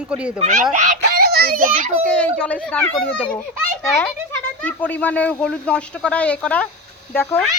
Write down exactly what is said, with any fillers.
করিয়ে দেবো। হ্যাঁ দুটোকে এই জলে স্নান করিয়ে দেবো। হ্যাঁ কি পরিমাণে হলুদ নষ্ট করা এ করা দেখো।